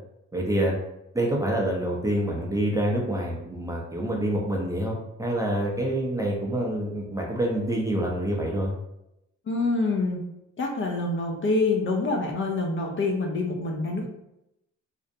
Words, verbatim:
Vậy thì, à, đây có phải là lần đầu tiên bạn đi ra nước ngoài mà, kiểu, mà đi một mình vậy hông? Hay là cái này cũng, ơ, bạn cũng đã đi nhiều lần như vậy rồi? Ừm, chắc là lần đầu tiên, đúng rồi bạn ơi, lần đầu tiên mình đi một mình ra nước.